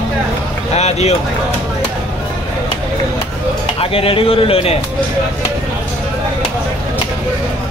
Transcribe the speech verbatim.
হ্যাঁ দিও আগে রেডি করে লই নে